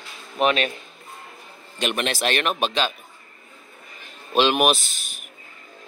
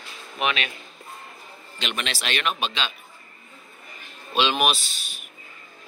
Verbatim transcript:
Mo ni galvanized iron no baga. Almost